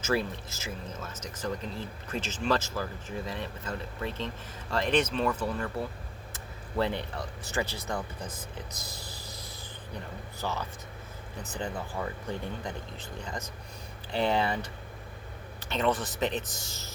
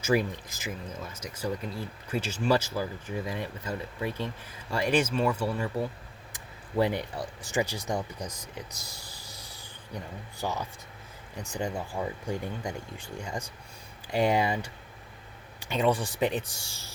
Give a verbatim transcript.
extremely, extremely elastic, so it can eat creatures much larger than it without it breaking. Uh, it is more vulnerable when it uh, stretches, though, because it's, you know, soft instead of the hard plating that it usually has. And it can also spit its